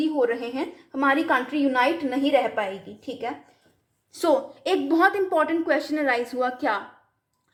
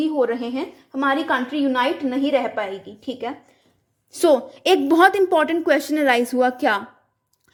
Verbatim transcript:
हो रहे हैं, हमारी कंट्री यूनाइट नहीं रह पाएगी, ठीक है। सो so, एक बहुत इंपॉर्टेंट क्वेश्चन राइज हुआ क्या